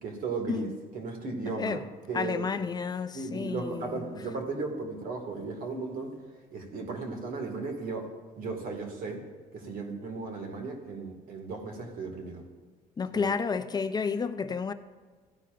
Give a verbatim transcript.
que es todo gris, que no es tu idioma. Eh, que, Alemania, sí. sí. Lo, aparte, aparte yo, por mi trabajo, he viajado un montón, y, y por ejemplo, he estado en Alemania y yo, yo, o sea, yo sé que si yo me muevo a Alemania, en, en dos meses estoy deprimido. No, claro, es que yo he ido porque tengo un